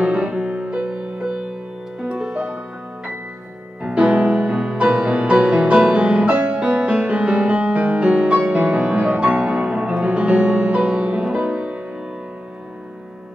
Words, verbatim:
(no speech)